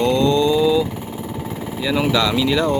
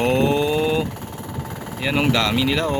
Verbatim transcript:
Oh, yan ang dami nila oh.